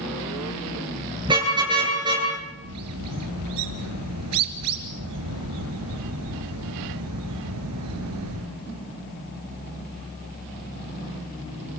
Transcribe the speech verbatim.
(no speech)